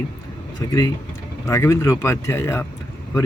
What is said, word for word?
ಸಕ್ರಿ ರಾಘವೇಂದ್ರ ಉಪಾಧ್ಯಾಯ